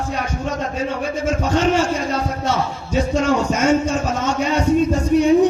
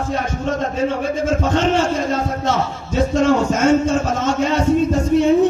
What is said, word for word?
आशूरा का दिन होवे ते फिर फखर ना किया जा सकता जिस तरह हुसैन करबला गया सी दसवीं